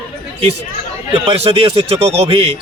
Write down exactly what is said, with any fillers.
इस परिषदीय शिक्षकों को भी